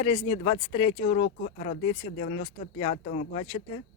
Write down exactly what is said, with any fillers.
В березні двадцять третього року, а родився в дев'яносто п'ятому. Бачите?